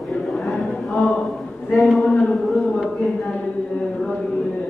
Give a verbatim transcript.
اه زي ما قلنا للمرور وجهنا للراجل